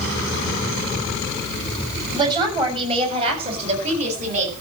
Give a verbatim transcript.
But John warned me may have had access to the previously made